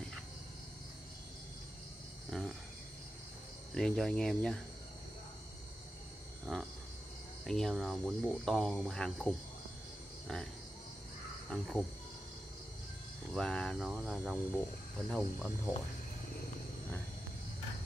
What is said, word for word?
Đó. Lên cho anh em nhé. Đó. Anh em nào muốn bộ to mà hàng khủng. Đấy. Hàng khủng. Và nó là dòng bộ phấn hồng âm thổi.